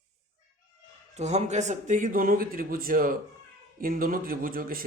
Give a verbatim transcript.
तो हम कह सकते हैं कि दोनों के त्रिभुज इन दोनों त्रिभुजों के